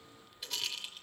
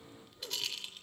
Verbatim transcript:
(no speech)